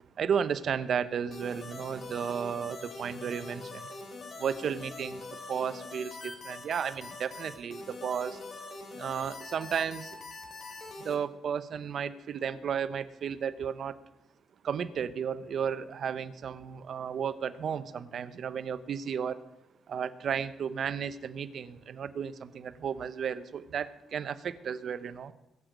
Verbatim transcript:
I do understand that as well. You know, the the point where you mentioned virtual meetings, the pause feels different. Yeah, I mean, definitely the pause. Uh, sometimes the person might feel, the employer might feel that you're not committed. You're you're having some uh, work at home. Sometimes, you know, when you're busy or uh, trying to manage the meeting, you're not doing something at home as well. So that can affect as well. You know.